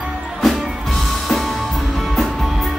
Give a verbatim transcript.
(no speech)